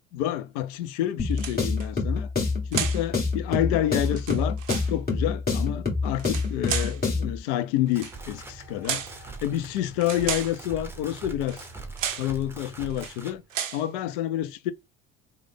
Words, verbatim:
Var. Bak şimdi şöyle bir şey söyleyeyim ben sana. Şimdi mesela bir Ayder Yaylası var. Çok güzel ama artık e, e, sakin değil eskisi kadar. E, bir Sis Dağı Yaylası var. Orası da biraz kalabalıklaşmaya başladı. Ama ben sana böyle